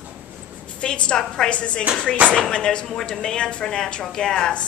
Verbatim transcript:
feedstock prices increasing when there's more demand for natural gas.